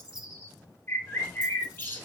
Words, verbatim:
(no speech)